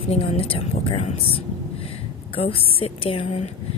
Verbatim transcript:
Evening on the temple grounds. Go sit down